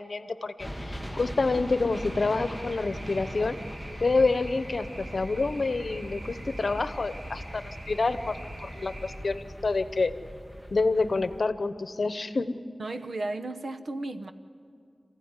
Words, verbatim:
porque justamente como se trabaja con la respiración, puede haber alguien que hasta se abrume y le cueste trabajo hasta respirar por, por la cuestión esta de que debes de conectar con tu ser. No, y cuidado y no seas tú misma.